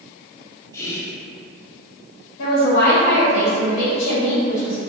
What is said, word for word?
There was a wildfire place with a big chimney, which was